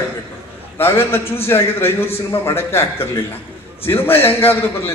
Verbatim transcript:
ನಾವೇನ choosy ಆಗಿದ್ರೆ ಐನೂರು cinema ಮಾಡಕ್ಕೆ ಆಗ್ತಿರ್ಲಿಲ್ಲ. ಸಿನಿಮಾ ಹೆಂಗಾದ್ರೂ ಬರಲಿ,